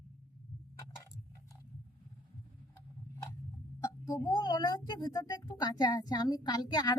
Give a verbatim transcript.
তবুও মনে হচ্ছে ভেতরটা একটু কাঁচা আছে। আমি কালকে আরো